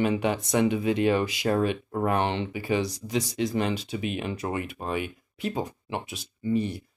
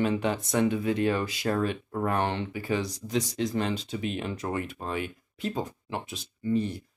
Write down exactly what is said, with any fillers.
meant that send a video, share it around, because this is meant to be enjoyed by people, not just me.